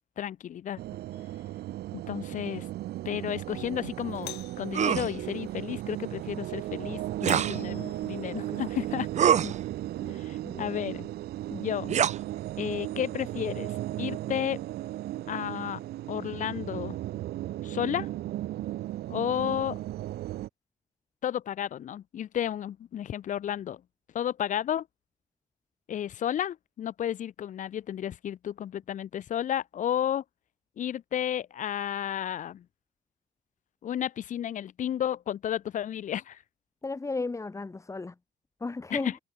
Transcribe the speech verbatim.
tranquilidad. Entonces, pero escogiendo así como con dinero y ser infeliz, creo que prefiero ser feliz sin dinero. A ver, yo, eh, ¿qué prefieres? ¿Irte a Orlando sola o todo pagado, ¿no? Irte a un, un ejemplo, Orlando, todo pagado, eh, sola, no puedes ir con nadie, tendrías que ir tú completamente sola, o irte a una piscina en el Tingo con toda tu familia. Prefiero irme ahorrando sola, porque